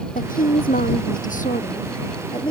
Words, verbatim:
The king's man had to solve it.